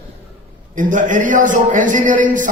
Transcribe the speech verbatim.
In the areas of engineering,